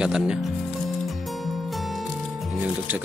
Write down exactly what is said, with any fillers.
kelihatannya. Ini untuk cek